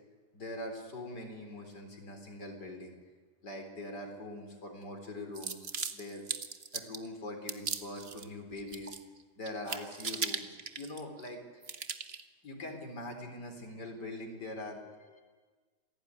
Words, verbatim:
There are so many emotions in a single building. Like there are rooms for mortuary rooms, there a room for giving birth to new babies, there are I C U rooms. You know, like you can imagine in a single building there are